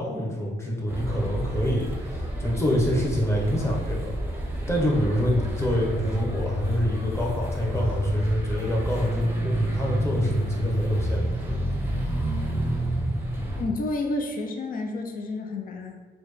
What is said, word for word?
这种制度，你可能可以就做一些事情来影响这个。但就比如说你作为比如说我就是一个高考参与高考的学生，觉得要高考制度公平，他们做的事情其实很有限的。你作为一个学生来说，其实很难